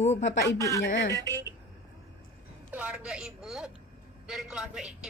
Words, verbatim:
Bapak ibunya. Dari keluarga ibu, dari keluarga